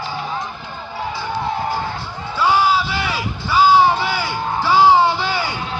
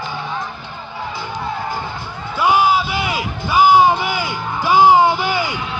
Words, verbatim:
Derby! Derby! Derby!